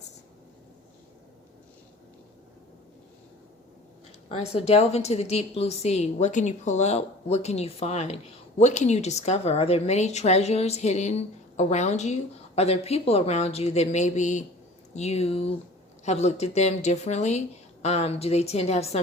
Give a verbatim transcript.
All right, so delve into the deep blue sea. What can you pull out? What can you find? What can you discover? Are there many treasures hidden around you? Are there people around you that maybe you have looked at them differently? Um, do they tend to have some